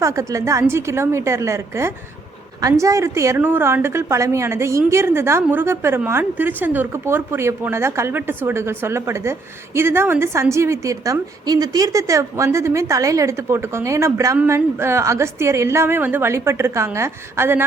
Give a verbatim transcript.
பக்கத்துலேருந்து அஞ்சு கிலோமீட்டரில் இருக்குது. அஞ்சாயிரத்து இரநூறு ஆண்டுகள் பழமையானது. இங்கிருந்து தான் முருகப்பெருமான் திருச்செந்தூருக்கு போர் புரிய போனதாக கல்வெட்டு சுவடுகள் சொல்லப்படுது. இதுதான் வந்து சஞ்சீவி தீர்த்தம். இந்த தீர்த்தத்தை வந்ததுமே தலையில் எடுத்து போட்டுக்கோங்க. ஏன்னா பிரம்மன், அகஸ்தியர் எல்லாமே வந்து வழிபட்டிருக்காங்க. அதனால்